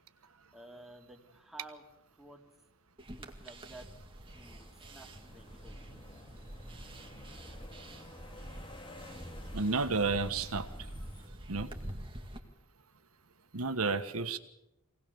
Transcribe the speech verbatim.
uh, that you have towards things like that to snap eventually? And now that I am snapped, you know, now that I feel